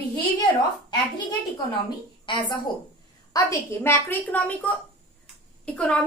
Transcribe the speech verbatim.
Behaviour of aggregate economy as a whole. अब देखिए macro economy को इकोनॉमी